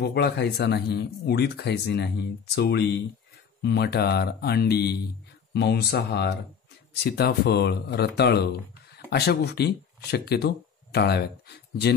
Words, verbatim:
भोपळा खायचा नाही, उडीद खायची नाही, चवळी, मटार, अंडी, मांसाहार, सीताफळ, रताळं अशा गोष्टी शक्यतो टाळाव्यात. जेणे